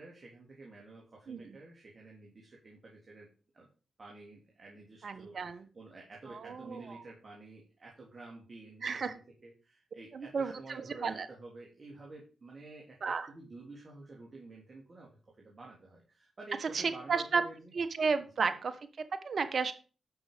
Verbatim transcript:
সেখান থেকে manual coffee হুম, হুম। Maker সেখানে নির্দিষ্ট টেম্পারেচার এর আ পানি অ্যা নির্দিষ্ট পানি টান। কোন এ এত, ও! এত মিলিলিটার পানি, এত গ্রাম বিন সেখান থেকে এই এরকম এত করে বুঝে, সময় বুঝে ধরে বানান। রাখতে হবে। এইভাবে মানে একটা বাহ! খুবই দুর্বিষহ একটা রুটিন মেইনটেইন করে আমাকে কফিটা বানাতে হয়। বাট এই আচ্ছা কফি সেক্ষেত্রে বানানোর আসলে পরে আপনি যে কি যে জি। ব্লাক কফি খেয়ে থাকেন নাকি আস